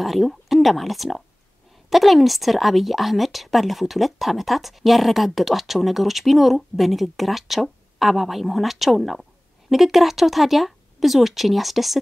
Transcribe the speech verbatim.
ባሪው እንደማለት ነው። ጠቅላይ ሚኒስትር አብይ አህመድ ባለፉት ሁለት ዓመታት ያረጋገጧቸው ነገሮች ቢኖሩ በንግግራቸው አባባይ መሆናቸው ነው። ንግግራቸው ታዲያ ብዙዎችን ያስደስት